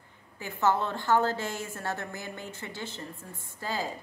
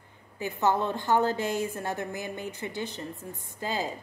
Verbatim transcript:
They followed holidays and other man-made traditions instead